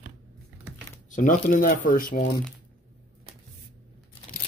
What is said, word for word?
So nothing in that first one.